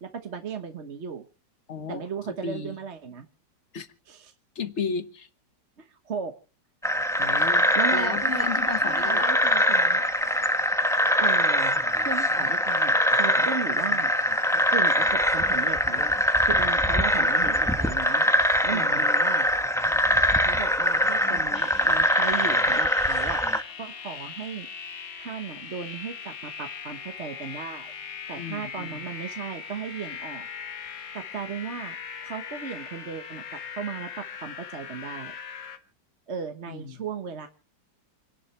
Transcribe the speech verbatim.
และปัจจุบันก็ยังเป็นคนนี้อยู่อ๋อแต่ไม่รู้ว่าเขาจะกี่ปีเลิกด้วยเมื่อไหร่นะกี่ปีหกโอ้แล้วมาแล้วเพื่อนที่มาขอด้วยกันก็คือคนนี้เออเพื่อนที่ขอด้วยกันอะเขาขึ้นอยู่ว่ากลุ่มประสบความสำเร็จของเราคือตอนนั้นเขาไม่สามารถเห็นผลตรงนั้นแล้วเหมือนประมาณว่าเขาบอกว่าถ้าคนนี้ยังใช้อยู่สำหรับเขาอ่ะก็ขอให้ท่านอ่ะโดนให้กลับมาปรับความเข้าใจกันได้แต่อืถ้ามตอนนั้นมันไม่ใช่ก็ให้เหวี่ยงออกกลับกลายเป็นว่าเขาก็เหวี่ยงคนเดิมน่ะกลับเข้ามาแล้วปรับความเข้าใจกันได้เออในอืมช่วงเวลา